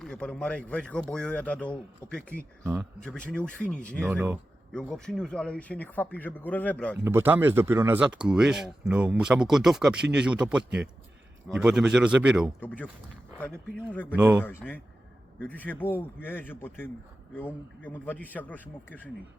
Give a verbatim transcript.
Mówię panu, Marek, weź go, bo ja jadę do opieki, A? żeby się nie uświnić, nie? No, no. I on go przyniósł, ale się nie chwapi, żeby go rozebrać. No bo tam jest dopiero na zadku, wiesz? No, no muszę mu kątówka przynieść, on to potnie. No, I potem to będzie rozebierał. To będzie fajny pieniążek będzie no. dać, nie? Ja dzisiaj był, jeździł po tym, ja mu dwadzieścia groszy ma w kieszeni.